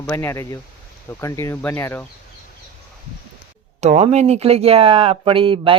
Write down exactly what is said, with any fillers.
બન્યા રહેજો, તો કન્ટિન્યુ બન્યા રહો। તો અમે નીકળી ગયા આપણી બાઇક